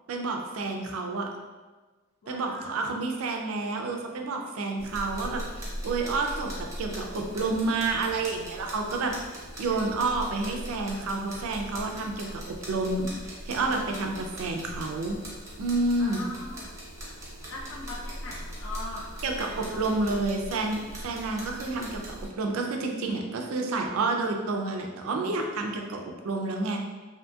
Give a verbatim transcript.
ไปบอกแฟนเขาอะไปบอกเขาเขามีแฟนแล้วเออเขาไปบอกแฟนเขาว่าแบบโอ้ยอ้อจบแบบเกี่ยวกับอบรมมาอะไรอย่างเงี้ยแล้วเขาก็แบบโยนอ้อไปให้แฟนเขาเพราะแฟนเขาทำเกี่ยวกับอบรมให้อ้อแบบไปทำกับแฟนเขาอืมแล้วทำเขาได้ไหนอ้อเกี่ยวกับอบรมเลยแฟนแฟนนางก็คือทำเกี่ยวกับอบรมก็คือจริงๆอ่ะก็คือสายอ้อโดยตรงอะไรแต่อ้อไม่อยากทำเกี่ยวกับอบรมแล้วไง